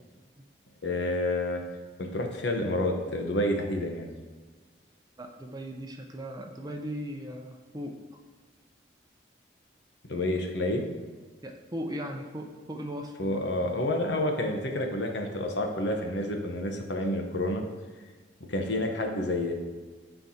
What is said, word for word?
آه كنت رحت فيها الامارات، دبي تحديدا يعني. لا، دبي دي شكلها، دبي دي آه، فوق. دبي شكلها ايه؟ يا- فوق يعني، فوق فوق الوصف. هو آه هو لا هو كان الفكره كلها، كانت الاسعار كلها في النازل، كنا لسه طالعين من الكورونا، وكان في هناك حد زي